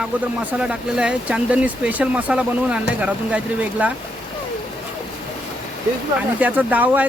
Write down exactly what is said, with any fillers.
अगोदर मसाला टाकलेला आहे. चांदनी स्पेशल मसाला बनवून आणलाय घरातून काहीतरी वेगळा आणि त्याचा दावा आहे